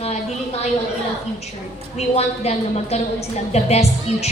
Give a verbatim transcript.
Uh, dili maayo ang ilang future. We want them na magkaroon sila the best future.